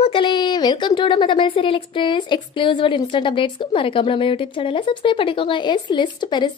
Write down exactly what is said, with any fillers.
மக்களே welcome to நம்ம Tamil serial express exclusive instant அப்டேட்ஸ்க்கு மறக்காம நம்ம யூடியூப் சேனலை சப்ஸ்கிரைப் பண்ணிக்கோங்க. எஸ் லிஸ்ட் பெருசு